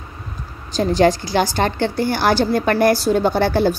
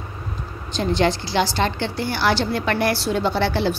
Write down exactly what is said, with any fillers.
चलिए आज की क्लास स्टार्ट करते हैं। आज हमने पढ़ना है सूरह बकरा का लफ्ज़